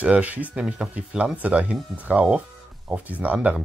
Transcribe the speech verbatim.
Äh, schießt nämlich noch die Pflanze da hinten drauf, auf diesen anderen